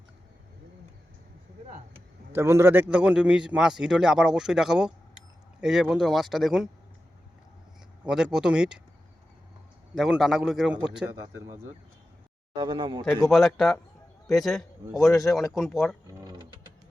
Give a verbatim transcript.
তো বন্ধুরা দেখতে থাকুন, তুমি মাছ হিট হলে আবার অবশ্যই দেখাবো। এই যে বন্ধুরা মাছটা দেখুন, আমাদের প্রথম হিট। দেখুন ডানাগুলো কিরকম করছে। গোপাল একটা পেয়েছে অবশেষে অনেকক্ষণ পর।